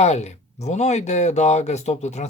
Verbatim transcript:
Далі. Воно йде до Агас, тобто